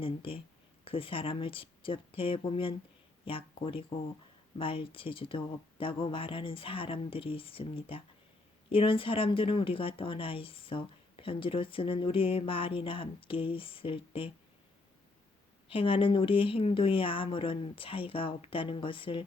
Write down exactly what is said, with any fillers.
있는데 그 사람을 직접 대보면 약골이고 말재주도 없다고 말하는 사람들이 있습니다. 이런 사람들은 우리가 떠나 있어 편지로 쓰는 우리의 말이나 함께 있을 때 행하는 우리의 행동이 아무런 차이가 없다는 것을